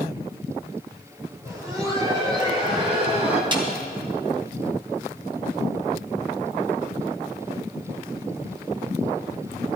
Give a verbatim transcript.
(no speech)